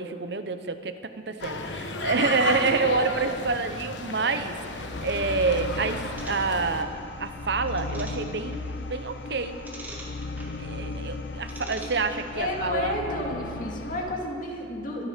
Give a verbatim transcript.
Eu fico, meu Deus do céu, o que é que tá acontecendo? Eu olho para esse quadradinho, mas é, a, a, a fala eu achei bem, bem ok. É, eu, a, você acha que a fala... Não é tão difícil, não é coisa de, do,